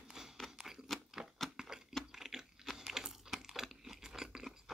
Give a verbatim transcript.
(no speech)